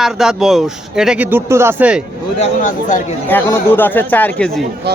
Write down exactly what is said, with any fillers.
চার দাঁত বয়স। এটা কি দুধ টুধ আছে? এখনো দুধ আছে চার কেজি।